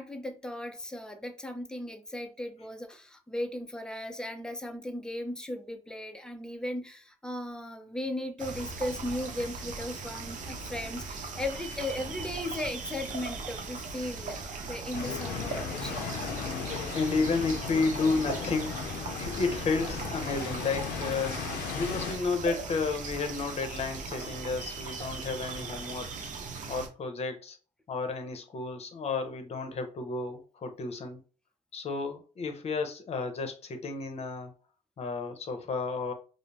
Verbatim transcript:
with the thoughts uh, that something excited was waiting for us, and uh, something games should be played, and even uh, we need to discuss new games with our fun, uh, friends. Every every day is a excitement uh, we feel uh, in the summer vacation. And even if we do nothing, it felt amazing. Like uh, because we know that uh, we had no deadlines chasing us, we don't have any homework or projects or any schools, or we don't have to go for tuition. So if we are uh, just sitting in a uh, sofa or